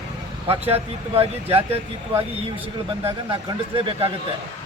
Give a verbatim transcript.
ಪಕ್ಷಾತೀತವಾಗಿ ಜಾತ್ಯತೀತವಾಗಿ ಈ ವಿಷಯಗಳು ಬಂದಾಗ ನಾವು ಖಂಡಿಸಲೇಬೇಕಾಗುತ್ತೆ.